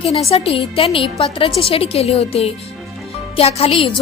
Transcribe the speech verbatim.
घेण्यासाठी त्यांनी पत्राचे शेड केले होते. त्याखाली